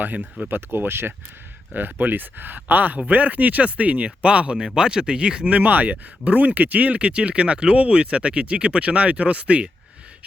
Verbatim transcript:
пагін випадково ще е, поліз. А в верхній частині пагони, бачите, їх немає. Бруньки тільки-тільки накльовуються, такі тільки починають рости.